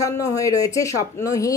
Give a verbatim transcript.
হয়ে রয়েছে স্বপ্নহীন